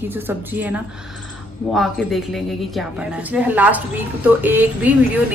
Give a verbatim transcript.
की जो सब्जी है ना वो आके देख लेंगे कि क्या बना है। पिछले लास्ट वीक तो एक भी वीडियो